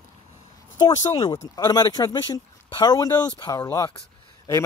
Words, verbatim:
Four cylinder with an automatic transmission, power windows, power locks.